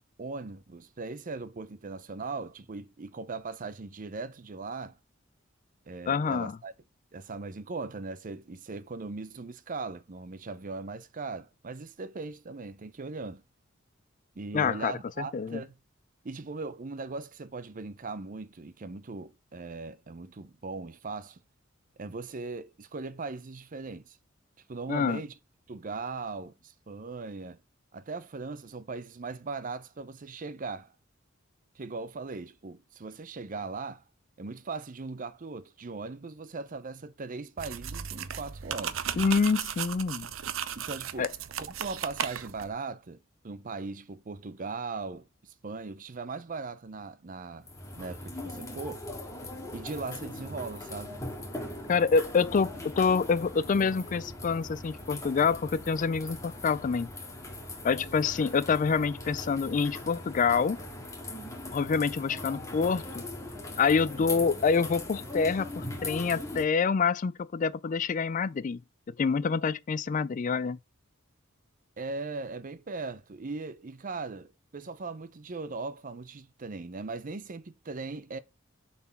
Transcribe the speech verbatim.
ônibus para esse aeroporto internacional, tipo, e, e comprar passagem direto de lá, é, ela Aham. sai, ela sai mais em conta, né? Você, e você economiza uma escala, que normalmente avião é mais caro. Mas isso depende também, tem que ir olhando. E Ah, olhar a cara, com certeza. data. E, tipo, meu, um negócio que você pode brincar muito e que é muito, é, é muito bom e fácil é você escolher países diferentes. Tipo, Ah, normalmente, Portugal, Espanha, até a França são países mais baratos para você chegar. Que igual eu falei, tipo, se você chegar lá, é muito fácil de um lugar para o outro. De ônibus, você atravessa três países em quatro horas. sim, sim. Então, tipo, É, compra uma passagem barata para um país tipo Portugal, Espanha, o que estiver mais barata na, na, na época que você for, e de lá você desenrola, sabe? cara, eu, eu tô, eu tô, eu, eu tô mesmo com esses planos assim de Portugal, porque eu tenho uns amigos em Portugal também. Aí, tipo assim, eu tava realmente pensando em ir de Portugal. Uhum. Obviamente eu vou chegar no Porto. Aí eu dou, aí eu vou por terra, por trem até o máximo que eu puder para poder chegar em Madrid. Eu tenho muita vontade de conhecer Madrid, olha. É, é bem perto. E, e, cara, o pessoal fala muito de Europa, fala muito de trem, né? Mas nem sempre trem é